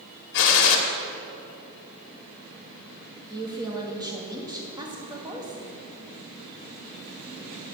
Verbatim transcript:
Do you feel any change? Ask the horse.